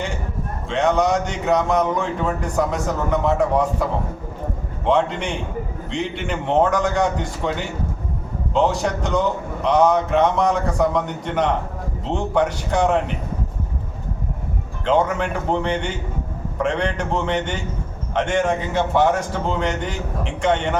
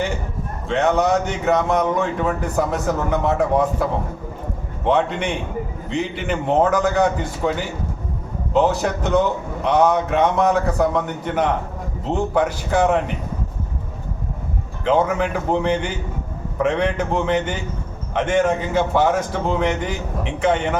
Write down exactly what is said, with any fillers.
వేలాది గ్రామాల్లో ఇటువంటి సమస్యలు ఉన్నమాట వాస్తవం. వాటిని వీటిని మోడల్గా తీసుకొని భవిష్యత్తులో ఆ గ్రామాలకు సంబంధించిన భూ పరిష్కారాన్ని, గవర్నమెంట్ భూమి ఏది, ప్రైవేటు భూమి ఏది, అదే రకంగా ఫారెస్ట్ భూమి ఏది, ఇంకా